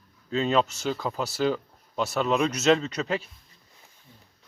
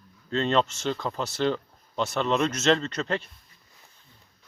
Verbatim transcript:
Ön yapısı, kafası, basarları güzel bir köpek.